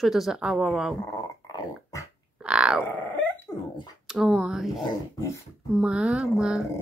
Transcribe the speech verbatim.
Что это за ау-ау-ау? Ау. Ой, мама.